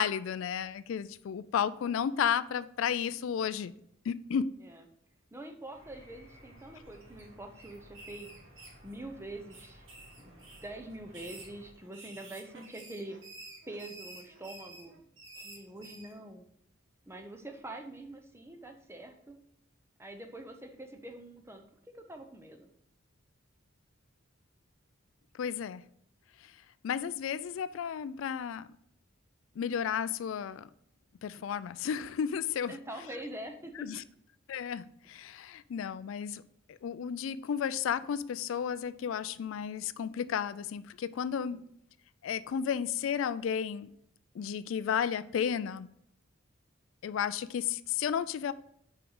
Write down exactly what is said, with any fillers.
válido, né, que tipo, o palco não tá pra pra isso hoje. É. Não importa, às vezes tem tanta coisa que não importa se você já fez mil vezes, dez mil vezes, que você ainda vai sentir aquele peso no estômago, que hoje não. Mas você faz mesmo assim, dá certo. Aí depois você fica se perguntando, por que que eu tava com medo? Pois é. Mas às vezes é pra pra melhorar a sua performance, o seu Talvez, é. é. Não, mas o o de conversar com as pessoas é que eu acho mais complicado, assim, porque quando, eh, convencer alguém de que vale a pena, eu acho que se se eu não tiver